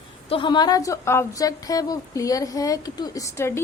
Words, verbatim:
तो हमारा जो ऑब्जेक्ट है वो क्लियर है कि टू स्टडी